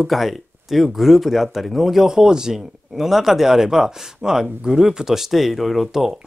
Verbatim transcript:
部会というグループであったり農業法人の中であれば、まあ、グループとしていろいろと